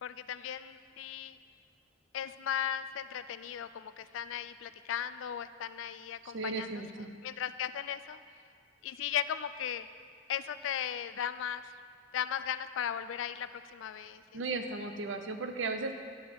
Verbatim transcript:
porque también sí es más entretenido, como que están ahí platicando o están ahí acompañándose sí, sí, sí. mientras que hacen eso. Y sí, ya como que eso te da más, te da más ganas para volver a ir la próxima vez. No, y hasta motivación, porque a veces